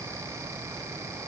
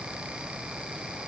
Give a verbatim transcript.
(no speech)